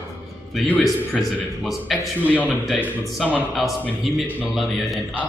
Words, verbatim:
The U S president was actually on a date with someone else when he met Melania and asked